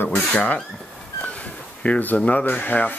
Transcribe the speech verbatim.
that we've got. Here's another half